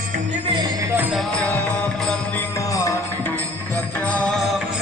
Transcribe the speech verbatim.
Ini